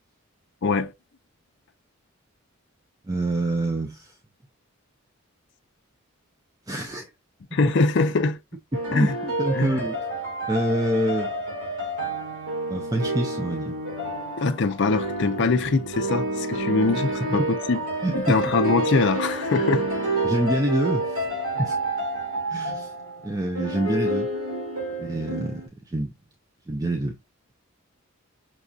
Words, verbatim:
Ouais. Euh, un peu. Euh, euh, French kiss, on va dire. Ah, t'aimes pas alors, t'aimes pas les frites, c'est ça? C'est ce que tu veux me dire? C'est pas possible. T'es en train de mentir là. J'aime bien les deux. Euh, j'aime bien les deux. Et, euh, j'aime j'aime bien les deux.